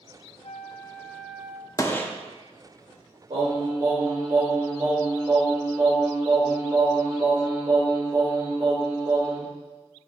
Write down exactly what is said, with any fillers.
(no speech)